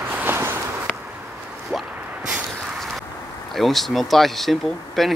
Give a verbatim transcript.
Wow. Ja, jongens, de montage is simpel. Pen